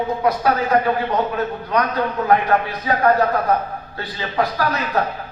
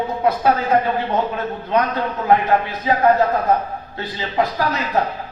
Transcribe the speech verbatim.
को पछता नहीं था, क्योंकि बहुत बड़े बुद्धिमान थे, उनको लाइट ऑफ एशिया कहा जाता था, तो इसलिए पछता नहीं था।